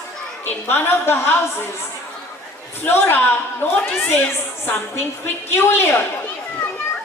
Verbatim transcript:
In one of the houses, Flora notices something peculiar.